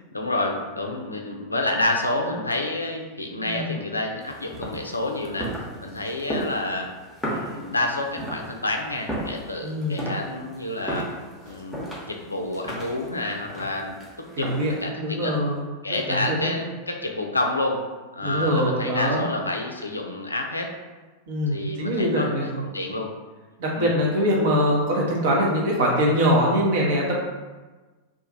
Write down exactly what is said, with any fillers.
Đúng rồi, đúng, mình với lại đa số mình thấy á hiện nay á thì người ta áp dụng công nghệ số nhiều nè, mình thấy á là, ừm, đa số các khoản thanh toán ha, kể từ kể Ừm. cả như là, ừm, dịch vụ ăn uống nè, hoặc là Tiền booking điện, các thứ đúng tiện ích, rồi, hệ kể thống cả tiện ích. cái các dịch vụ công luôn, Đúng ờ, mình rồi, thấy đa đó. số là phải sử dụng app hết, Ừm, thì chính mình vì thấy là nó cái rất thuận tiện luôn. đặc biệt Ừm. nà cái việc mà có thể thanh toán được những cái khoản tiền nhỏ như lẻ lẻ tầm